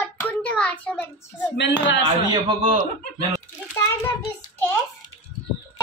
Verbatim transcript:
పట్టుకుంటే వాసన మంచిగా స్మెల్ వాసన అది చెప్పకు నేను డిటైనర్ బిస్కెట్స్